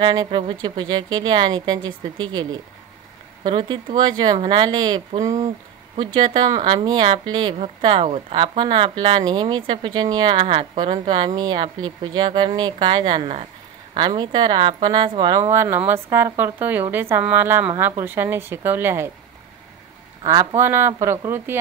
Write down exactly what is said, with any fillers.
राणे प्रभूची पूजा केली आणि त्यांची स्तुती केली. ऋतिध्वज म्हणाले, पुन पूज्यतम, आम्ही आपले भक्त आहोत. आपण आपला नेहमीच पूजनीय आहात, परंतु आम्ही आपली पूजा करणे काय जाणणार. आम्ही तर आपणास वारंवार नमस्कार करतो, एवढेच आम्हाला महापुरुषांनी शिकवले आहेत. आपण प्रकृती